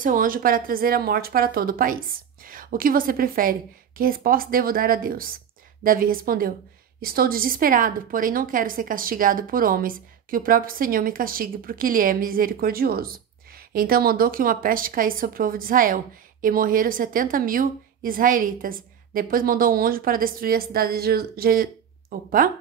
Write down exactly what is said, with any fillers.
seu anjo para trazer a morte para todo o país. O que você prefere? Que resposta devo dar a Deus? Davi respondeu: Estou desesperado, porém não quero ser castigado por homens, que o próprio Senhor me castigue, porque Ele é misericordioso. Então mandou que uma peste caísse sobre o povo de Israel, e morreram setenta mil israelitas. Depois mandou um anjo para destruir a cidade de... Je... Opa!